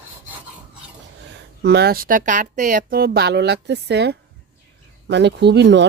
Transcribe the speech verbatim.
মাছটা কাটতে এত ভালো লাগতেছে, মানে খুবই নরম।